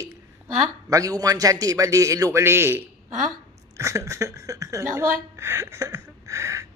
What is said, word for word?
Ha? Bagi rumah cantik balik, elok balik. Ha? Nak buat?